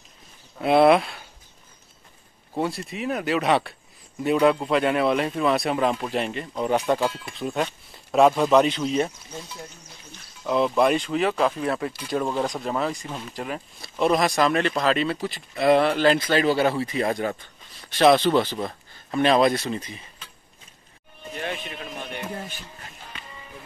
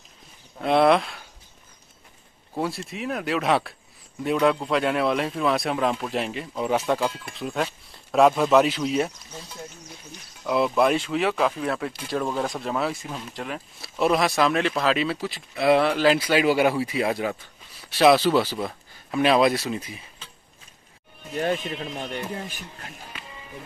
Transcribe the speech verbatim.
आ, कौन सी थी ना, देवढाक देवढाक गुफा जाने वाले हैं। फिर वहाँ से हम रामपुर जाएंगे और रास्ता काफ़ी खूबसूरत है। रात भर बारिश हुई है और बारिश हुई है काफ़ी, यहाँ पे कीचड़ वगैरह सब जमा है, इसी में हम चल रहे हैं। और वहाँ सामने वाली पहाड़ी में कुछ लैंडस्लाइड वगैरह हुई थी आज रात, शाह सुबह सुबह हमने आवाज़ें सुनी थी। जय श्री खंड महादेव।